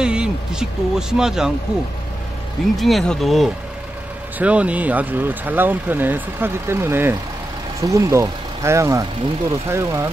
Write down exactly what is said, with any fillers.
부식도 심하지 않고 윙 중에서도 제원이 아주 잘 나온 편에 속하기 때문에 조금 더 다양한 용도로 사용한